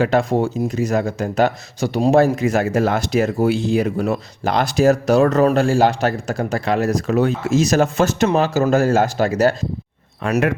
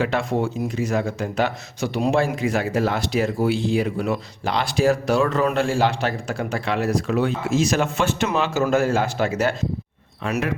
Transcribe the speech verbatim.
Cut off increase ಆಗುತ್ತೆ ಅಂತ. So ತುಂಬ ಇನ್ಕ್ರೀಸ್ ಆಗಿದೆ ಲಾಸ್ಟ್ ಇಯರ್ಗೂ ಈ ಇಯರ್ಗೂ. ಲಾಸ್ಟ್ ಇಯರ್ ಥರ್ಡ್ ರೌಂಡಲ್ಲಿ ಲಾಸ್ಟ್ ಆಗಿರ್ತಕ್ಕಂಥ ಕಾಲೇಜಸ್ಗಳು ಈ ಸಲ ಫಸ್ಟ್ ಮಾರ್ಕ್ ರೌಂಡಲ್ಲಿ ಲಾಸ್ಟ್ ಆಗಿದೆ. ಹಂಡ್ರೆಡ್